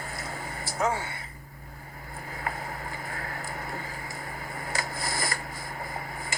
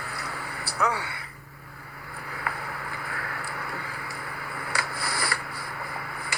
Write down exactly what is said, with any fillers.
Ah.